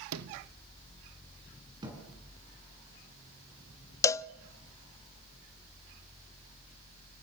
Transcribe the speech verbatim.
(no speech)